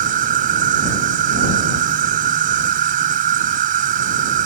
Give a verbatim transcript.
(no speech)